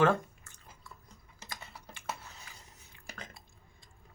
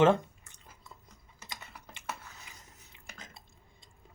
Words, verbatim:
Voilà.